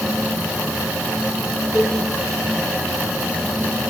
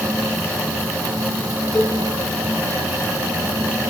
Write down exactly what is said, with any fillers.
(no speech)